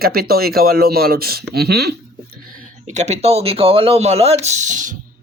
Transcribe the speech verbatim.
ikapito, ikawalo mga lods. Mm-hmm. Ikapito, ikawalo mga lods.